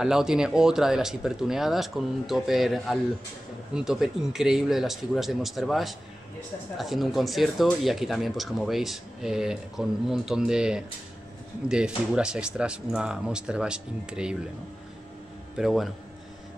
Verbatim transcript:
Al lado tiene otra de las hipertuneadas con un topper, al, un topper increíble de las figuras de Monster Bash, haciendo un concierto, y aquí también, pues como veis, eh, con un montón de, de figuras extras, una Monster Bash increíble, ¿no? Pero bueno,